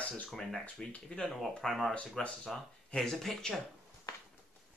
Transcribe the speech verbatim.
aggressors coming next week. If you don't know what Primaris aggressors are, here's a picture.